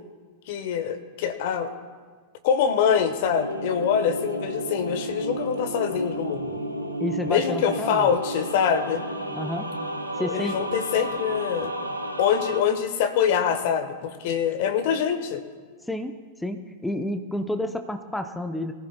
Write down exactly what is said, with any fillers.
que, que a, como mãe, sabe? Eu olho assim e vejo assim, meus filhos nunca vão estar sozinhos no mundo. Isso é mesmo que eu falte, sabe? Uhum. Eles sente... vão ter sempre onde, onde se apoiar, sabe? Porque é muita gente. Sim, sim. E, e com toda essa participação dele